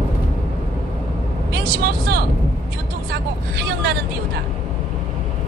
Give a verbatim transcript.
맹심 없어. 교통사고 하영 나는데요다.